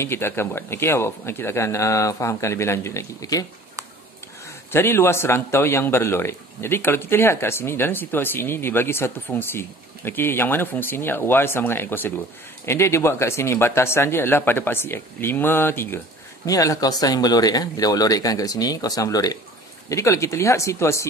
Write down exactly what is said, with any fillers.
kita akan buat. Okey, kita akan uh, fahamkan lebih lanjut lagi. Okey. Cari luas rantau yang berlorek. Jadi kalau kita lihat kat sini, dalam situasi ini dibagi satu fungsi. Okey, yang mana fungsi ni y sama dengan x kuasa dua. And dia dia buat kat sini batasan dia adalah pada paksi x lima, tiga. Ni adalah kawasan yang berlorek eh. Kita buat lorekkan kat sini kawasan berlorek. Jadi kalau kita lihat situasi